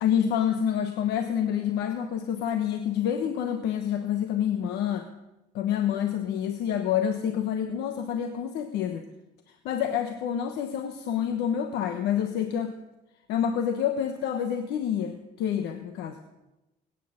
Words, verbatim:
A gente falando esse negócio de comércio, eu lembrei de mais uma coisa que eu faria, que de vez em quando eu penso, já conversei com a minha irmã, com a minha mãe sobre isso, e agora eu sei que eu faria, nossa, eu faria com certeza. Mas é, é tipo, não sei se é um sonho do meu pai, mas eu sei que eu- é uma coisa que eu penso que talvez ele queria, queira, no caso.